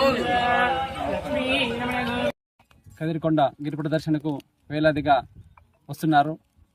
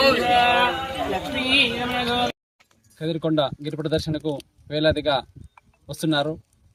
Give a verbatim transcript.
కదిరికొండ గిరిపట దర్శనకు వేలాదిగా వస్తున్నారు.